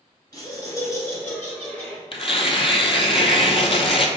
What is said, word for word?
(no speech)